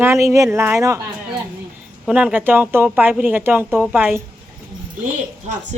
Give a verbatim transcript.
งานอีเวนต์หลายเนาะคนนั้นก็จองโตไปผู้นี้ก็จองโตไปรีบถอด